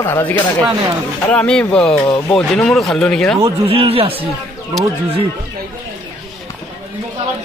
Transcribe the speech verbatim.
হাৰাজিকে থাকে আৰু আমি বহুত দিনৰ মূৰত খালো নেকি বহুত যুঁজি যুঁজি আছি বহুত যুঁজি